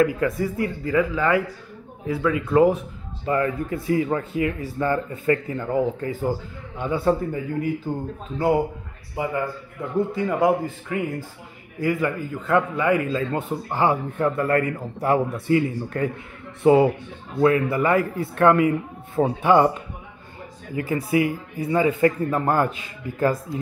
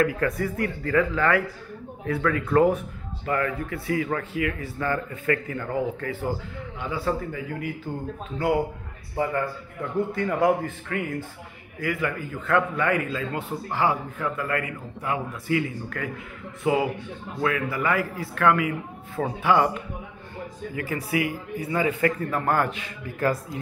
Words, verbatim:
because it's the, the red light is very close, but you can see right here is not affecting at all. Okay, so uh, that's something that you need to, to know. But uh, the good thing about these screens is like if you have lighting, like most of ah, we have the lighting on top of the ceiling. Okay, so when the light is coming from top, you can see it's not affecting that much because it